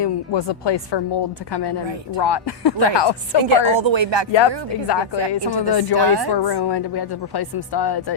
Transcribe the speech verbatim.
It was a place for mold to come in and right. rot the right. house and apart. Get all the way back yep, through. Exactly. Some of the joists were ruined. We had to replace some studs.